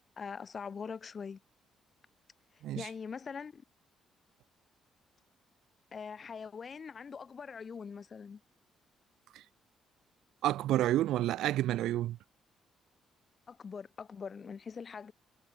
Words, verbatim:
آه، اصعبها لك شويه. ماشي. يعني مثلا آه، حيوان عنده اكبر عيون مثلا. أكبر عيون ولا أجمل عيون؟ اكبر اكبر من حيث الحجم.